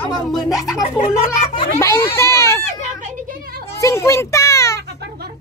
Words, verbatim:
Awang menes sama puluh lah. Bainte. Cinquenta.